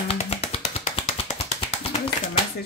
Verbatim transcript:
What's the message